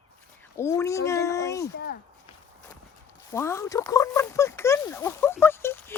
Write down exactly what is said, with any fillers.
โอ้นี่ไงว้าวทุกคนมันเพิ่งขึ้นโอ้ย